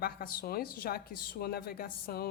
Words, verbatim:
embarcações, já que sua navegação